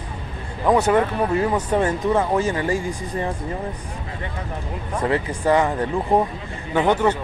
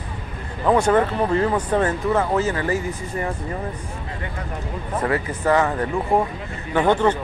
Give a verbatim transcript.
Vamos a ver cómo vivimos esta aventura hoy en el A D C, señoras y señores. Se ve que está de lujo. Nosotros